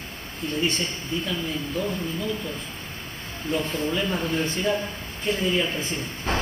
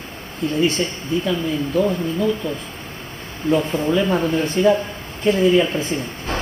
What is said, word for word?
y le dice, díganme en dos minutos los problemas de la universidad, ¿qué le diría al presidente?